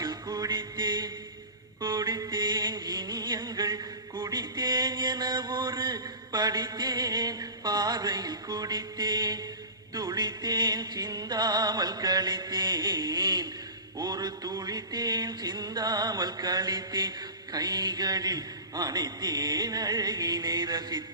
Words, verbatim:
குடித்தேன் குடித்தேன் இனியங்கள் குடித்தேன் என ஒரு படித்தேன் பார்வையில் குடித்தேன் துளித்தேன் சிந்தாமல் கழித்தேன் ஒரு துளித்தேன் சிந்தாமல் கழித்தேன் கைகளில் அனைத்தேன் அழகினை ரசித்தேன்.